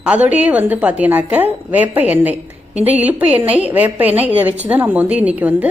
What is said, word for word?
அதோடயே வந்து பார்த்தீங்கன்னாக்க வேப்ப எண்ணெய், இந்த இழுப்பு எண்ணெய் வேப்ப எண்ணெய் இதை வச்சு தான் நம்ம வந்து இன்றைக்கி வந்து